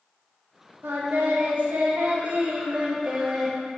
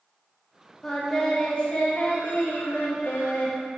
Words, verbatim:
Father is a healthy mentor.